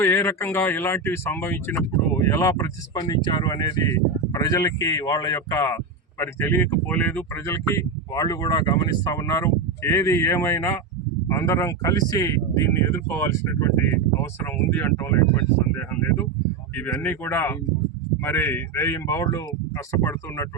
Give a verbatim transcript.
ఏ రకంగా ఇలాంటివి సంభవించినప్పుడు ఎలా ప్రతిస్పందించారు అనేది ప్రజలకి వాళ్ళ యొక్క మరి తెలియకపోలేదు. ప్రజలకి వాళ్ళు కూడా గమనిస్తూ ఉన్నారు. ఏది ఏమైనా అందరం కలిసి దీన్ని ఎదుర్కోవాల్సినటువంటి అవసరం ఉంది అంటంలో ఎటువంటి సందేహం లేదు. ఇవన్నీ కూడా మరి రేయింబవళ్ళు కష్టపడుతున్నటువంటి